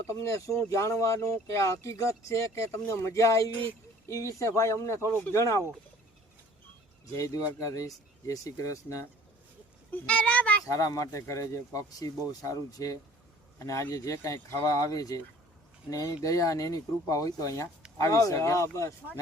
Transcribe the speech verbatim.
તમને શું જાણવાનું કે હકીકત છે કે તમને મજા આવી એ વિશે ભાઈ અમને થોડુંક જણાવો. જય દ્વારકાધીશ, જય શ્રી કૃષ્ણ. સારા માટે કરે છે, પક્ષી બહુ સારું છે અને આજે જે કાંઈ ખાવા આવે છે અને એની દયા અને એની કૃપા હોય તો અહીંયા આવી શકે.